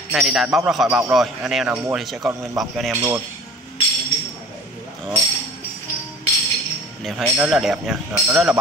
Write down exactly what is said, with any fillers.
Này thì Đạt bóc ra khỏi bọc rồi, anh em nào mua thì sẽ còn nguyên bọc cho anh em luôn. Đó. Anh em thấy rất là đẹp nha, nó rất là